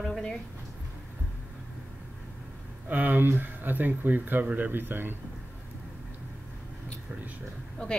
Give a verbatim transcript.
over there? Um, I think we've covered everything. I'm pretty sure. Okay.